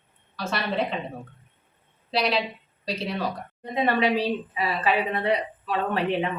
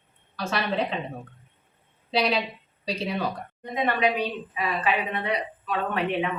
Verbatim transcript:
അവസാനം വരെ കണ്ടു നോക്കുക. ഇതെങ്ങനെ വയ്ക്കുന്നതെന്ന് നോക്കാം. ഇന്നത്തെ നമ്മുടെ മീൻ കറി വെക്കുന്നത് മുളകും മല്ലിയെല്ലാം